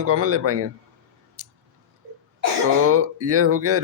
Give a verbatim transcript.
Common ले पाएंगे। तो ये हो गया